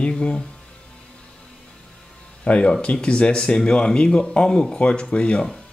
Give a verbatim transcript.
amigo. Aí, ó, quem quiser ser meu amigo, ó o meu código aí, ó.